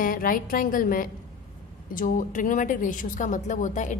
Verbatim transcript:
right triangle में जो trigonometric ratios का मतलब होता है